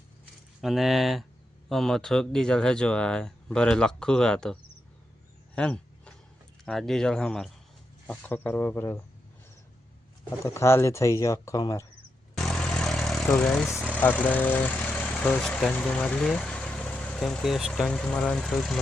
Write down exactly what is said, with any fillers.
અને આમાં થોડુંક ડીઝલ છે, જો આ ભરે લખું હોય આ તો હે ને, આ ડીઝલ છે અમારે આખો કરવો પડે, આ તો ખાલી થઈ ગયો આખો અમારે. તો ગાઈસ આપણે થોડું સ્ટન્ટ મારી લઈએ, કેમ કે સ્ટન્ટ મારવાની થોડીક